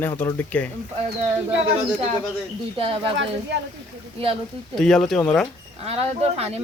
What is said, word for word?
হতরডিকে দুইটা বাজে ইয়ালতি ইয়ালতি ওনারা আর তো পানি